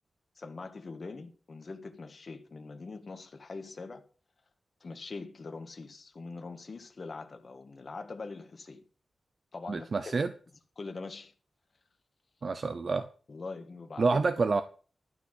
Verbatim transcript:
سماعتي في وداني ونزلت اتمشيت من مدينة نصر الحي السابع، اتمشيت لرمسيس، ومن رمسيس للعتبة، ومن العتبة للحسين. طبعا أنا فاكر اتمشيت؟ كل ده ماشي. ما شاء الله. والله يا ابني. وبعدين لوحدك ولا